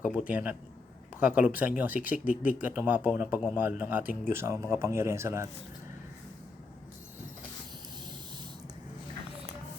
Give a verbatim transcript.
kabutihan at kakalob sa inyo, siksik, dikdik at tumapaw ng pagmamahal ng ating Diyos ang makapangyarihan sa lahat.